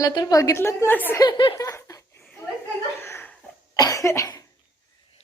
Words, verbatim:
मला तर बघितलंच नसेल.